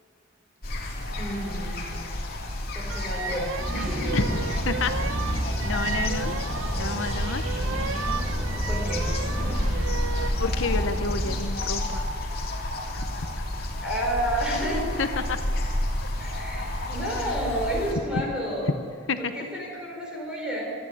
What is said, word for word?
No, no, no. No más, no más. ¿Por qué? Porque vio la cebolla en mi ropa. Ah. No, eso es malo. ¿Por qué estaría con una cebolla?